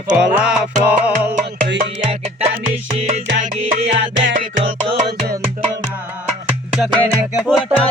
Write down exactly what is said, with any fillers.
ফলাফল তুই একটা নিশি জাগিয়া দেখ কত যন্ত্রণা চোখের এক ফোঁটা